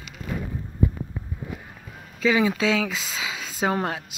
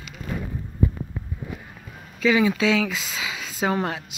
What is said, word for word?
Giving thanks so much.